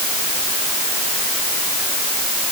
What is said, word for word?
(no speech)